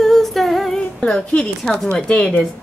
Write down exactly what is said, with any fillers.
Tuesday. Hello Kitty tells me what day it is.